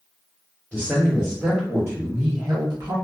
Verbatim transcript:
Descending a step or two, he held